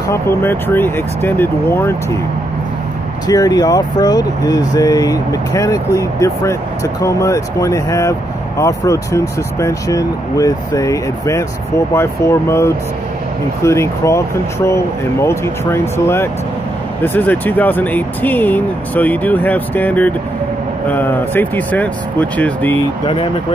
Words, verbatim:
Complimentary extended warranty. T R D Off-Road is a mechanically different Tacoma. It's going to have off-road tuned suspension with a advanced four by four modes, including crawl control and multi-terrain select. This is a two thousand eighteen, so you do have standard uh, safety sense, which is the dynamic